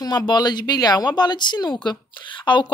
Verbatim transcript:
uma bola de bilhar, uma bola de sinuca, ao